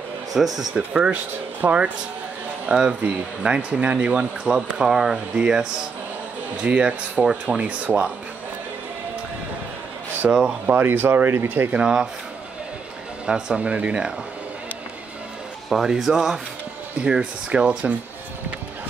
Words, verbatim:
So this is the first part of the nineteen ninety-one Club Car D S G X four twenty swap. So body's all ready to be taken off. That's what I'm gonna do now. Body's off. Here's the skeleton.